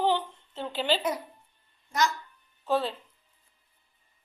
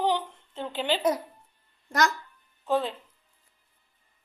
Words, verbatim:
Ого, ти руки мив? Так. Да. Коли?